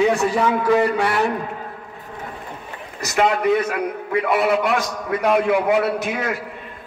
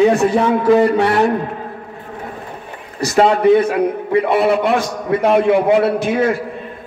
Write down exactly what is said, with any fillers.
He is a young, great man. Start this, and with all of us, without your volunteers,